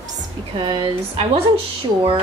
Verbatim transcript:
because I wasn't sure